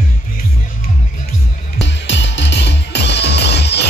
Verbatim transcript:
(no speech)